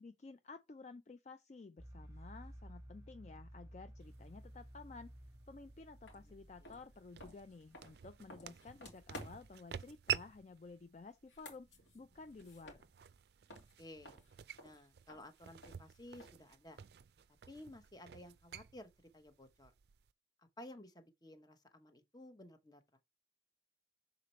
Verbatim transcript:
Bikin aturan privasi bersama sangat penting ya agar ceritanya tetap aman. Pemimpin atau fasilitator perlu juga nih untuk menegaskan sejak awal bahwa cerita hanya boleh dibahas di forum, bukan di luar. Oke, nah kalau aturan privasi sudah ada, tapi masih ada yang khawatir ceritanya bocor. Apa yang bisa bikin rasa aman itu benar-benar terasa?